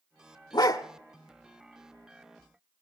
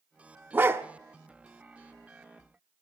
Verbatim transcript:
(no speech)